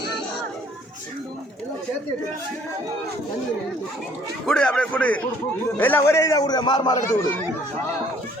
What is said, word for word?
குடு அப்படியே குடு எல்லாம் ஒரே இதாக கொடுங்க மாறு மாறு எடுத்து விடு